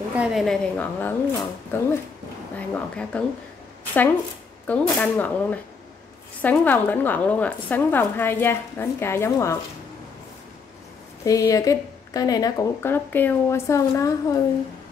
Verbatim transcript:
Cây về này thì ngọn lớn, ngọn cứng này, đây ngọn khá cứng, sánh cứng và đanh ngọn luôn này, sánh vòng đến ngọn luôn ạ, à. Sánh vòng hai da đến cả giống ngọn. Thì cái cây này nó cũng có lớp keo sơn nó hơi